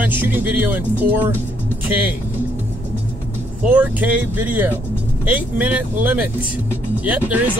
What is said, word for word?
Shooting video in four K. four K video. eight minute limit. Yep, there is a